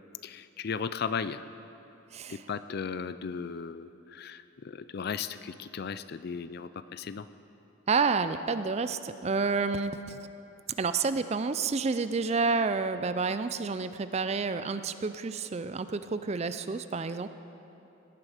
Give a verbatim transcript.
Tu les retravailles, tes pâtes euh, de, euh, de reste qui qui te restent des, des repas précédents. Ah, les pâtes de reste. Hem, alors ça dépend. Si je les ai déjà, heu, bah, par exemple, si j'en ai préparé, heu, un petit peu plus, heu, un peu trop que la sauce, par exemple,